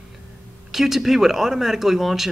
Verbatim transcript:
Q T P would automatically launch